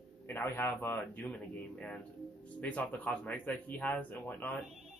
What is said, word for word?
And now we have uh, Doom in the game, and based off the cosmetics that he has and whatnot,